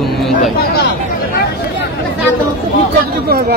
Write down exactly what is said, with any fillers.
ভাই